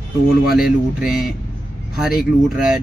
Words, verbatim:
Toll वाले लूट रहे हैं, हर एक लूट रहा है।